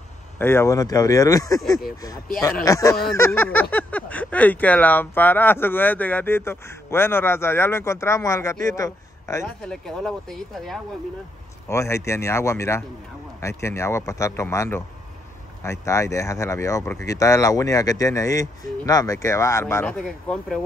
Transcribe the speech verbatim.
Ey, ya bueno, te abrieron. Es que con la piedra le estoy dando duro. Ey, qué lamparazo con este gatito. Bueno, raza, ya lo encontramos al gatito. Ahí se le quedó la botellita de agua, mira. Oye, ahí tiene agua, mira. Ahí tiene agua, ahí tiene agua para estar tomando. Ahí está, y déjasela, viejo, porque quita es la única que tiene ahí. Sí. No, me qué bárbaro. Que compre